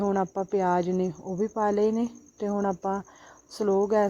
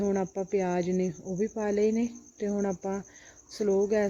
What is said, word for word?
ਹੁਣ ਆਪਾਂ ਪਿਆਜ਼ ਨੇ ਉਹ ਵੀ ਪਾ ਲਏ ਨੇ ਤੇ ਹੁਣ ਆਪਾਂ ਸਲੋ ਗੈਸ